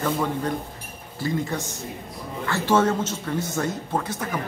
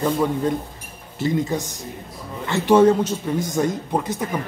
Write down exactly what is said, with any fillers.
a nivel clínicas. Hay todavía muchos premisas ahí. ¿Por qué esta campaña?